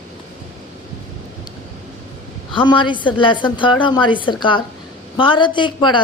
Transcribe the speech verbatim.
हमारी lesson third हमारी सरकार। भारत एक बड़ा